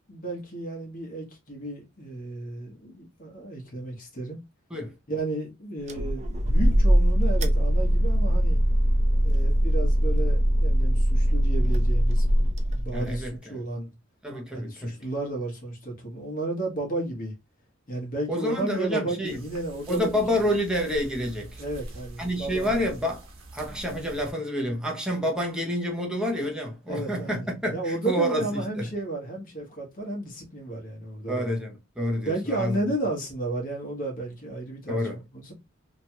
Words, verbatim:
belki yani bir ek gibi e, eklemek isterim. Buyurun. Yani e, büyük çoğunluğunu evet ana gibi ama hani e, biraz böyle yani suçlu diyebileceğimiz bazı yani evet, suçlu evet. olan tabii, tabii, yani suçlular tabii. da var sonuçta toplum. Onlara da baba gibi. Yani belki o zaman da hocam şey, o da baba rolü devreye girecek. Evet. Yani hani baba. Şey var ya, ba- akşam hocam lafınızı bölüyorum. Akşam baban gelince modu var ya hocam. Evet, yani. Ya orada da ama işte. Hem şey var, hem şefkat var, hem disiplin var yani orada. Doğru hocam. Doğru diyorsun. Belki annede de aslında var. Yani o da belki ayrı bir tartışma konusu.